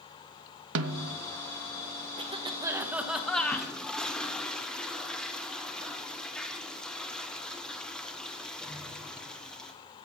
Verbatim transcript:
(no speech)